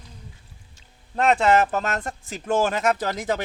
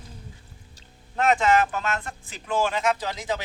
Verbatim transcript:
น่าจะประมาณสักสิบโลนะครับจออันนี้จะไป